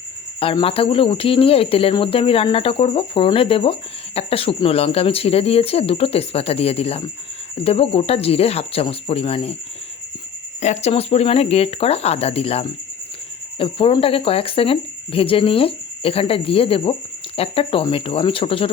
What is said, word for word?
আর মাথাগুলো উঠিয়ে নিয়ে এই তেলের মধ্যে আমি রান্নাটা করব। ফোড়নে দেব একটা শুকনো লঙ্কা আমি ছিঁড়ে দিয়েছি, দুটো তেজপাতা দিয়ে দিলাম। দেব গোটা জিরে হাফ চামচ পরিমাণে, এক চামচ পরিমাণে গ্রেট করা আদা দিলাম। ফোড়নটাকে কয়েক সেকেন্ড ভেজে নিয়ে এখানটায় দিয়ে দেব একটা টমেটো আমি ছোট ছোট